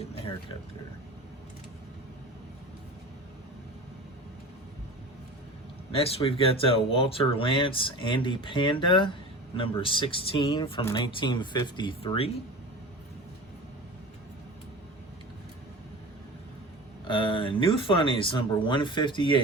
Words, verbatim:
Getting a haircut there. Next, we've got uh, Walter Lantz Andy Panda, number sixteen from nineteen fifty-three. Uh, New Funnies, number one fifty-eight.